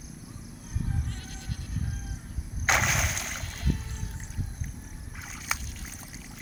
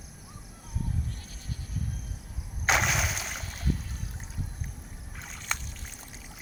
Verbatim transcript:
(no speech)